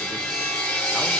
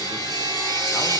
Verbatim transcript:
Aku